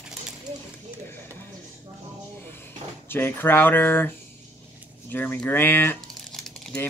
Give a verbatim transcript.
Jay Crowder, Jeremy Grant, Damon